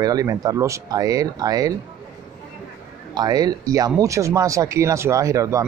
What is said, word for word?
Poder alimentarlos a él, a él, a él y a muchos más aquí en la ciudad de Girardot.